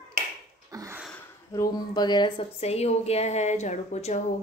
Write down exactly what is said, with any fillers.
room वगैरह सब सही हो गया है, झाड़ू पोछा हो